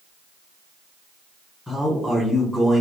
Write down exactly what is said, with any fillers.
How are you going